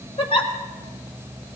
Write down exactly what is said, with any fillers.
(no speech)